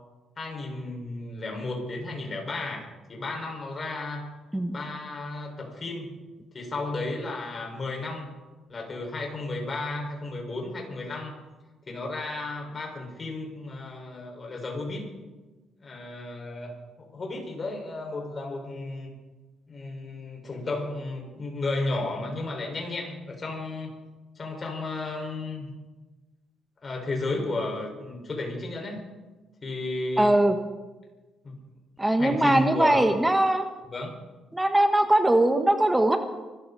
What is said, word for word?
hai nghìn lẻ một đến hai nghìn lẻ ba à? Thì ba năm nó ra Ừ. ba tập phim. Thì sau đấy là mười năm, là từ hai không một ba, hai không một bốn, hai không một lăm thì nó ra ba phần phim, ờ, gọi là The Hobbit. Ờ, Hobbit thì đấy, ờ, một là một ừm, chủng tộc, ừm, người nhỏ mà nhưng mà lại nhanh nhẹn ở trong trong trong ờ, thế giới của chúa tể những chiếc nhẫn ấy. Thì Ừ. Ờ, hành nhưng mà trình như của, vậy nó vâng, nó nó nó có đủ nó có đủ